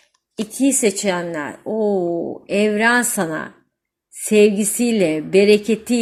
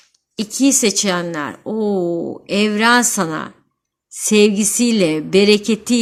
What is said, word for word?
ikiyi seçenler, o evren sana sevgisiyle, bereketiyle,